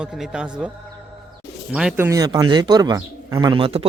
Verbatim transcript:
ওকে নিতে আসবো। মাই তুমি পাঞ্জাবি পরবা আমার মতো